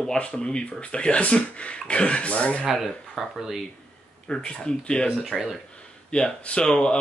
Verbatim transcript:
watch the movie first, I guess. Learn how to properly or just yeah, the trailer. Yeah. So. Uh,